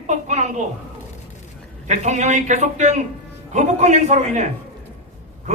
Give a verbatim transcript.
헌법 권한도 대통령의 계속된 거부권 행사로 인해